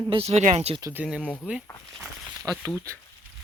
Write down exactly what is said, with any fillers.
Без варіантів туди не могли. А тут